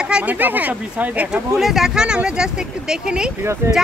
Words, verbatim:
দেখাই দিবে। হ্যাঁ একটু খুলে দেখান, আমরা জাস্ট একটু দেখে নেই।